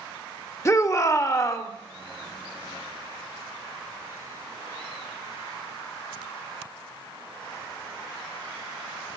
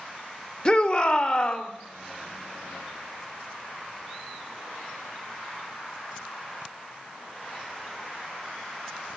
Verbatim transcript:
Two outs.